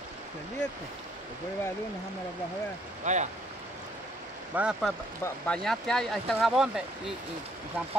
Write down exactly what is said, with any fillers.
चलिए तो कोई वालों ने हमारा बाहर vaya vaya para bañarte ahí está el jabón y y